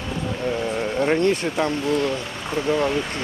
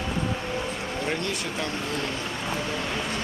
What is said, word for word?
Раніше там було, продавали